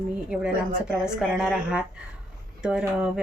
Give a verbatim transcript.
तुम्ही एवढ्या लांबचा प्रवास करणार आहात तर